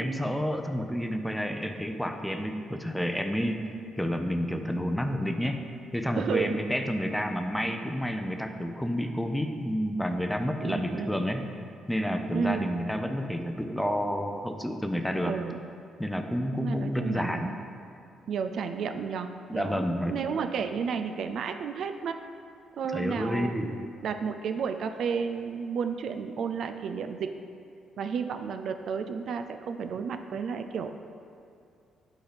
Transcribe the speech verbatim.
Em sợ, xong rồi tự nhiên em quay lại em thấy quả thì em mới ôi trời, em mới kiểu là mình kiểu thần hồn nát thần định nhé. Thế xong rồi em mới test cho người ta, mà may cũng may là người ta kiểu không bị covid và người ta mất là bình thường ấy, nên là kiểu gia đình Ừm. người ta vẫn có thể là tự lo hậu sự cho người ta được, Ừ. nên là cũng cũng Mà nói cũng đơn chung giản. nhiều trải nghiệm nhỉ? Dạ vâng. Nếu mà kể như này thì kể mãi không hết mất. Thôi Trời hôm ơi! nào đặt một cái buổi cà phê buôn chuyện ôn lại kỷ niệm dịch, và hy vọng rằng đợt tới chúng ta sẽ không phải đối mặt với lại kiểu